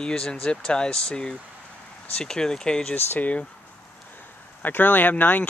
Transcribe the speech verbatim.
Using zip ties to secure the cages too. I currently have nine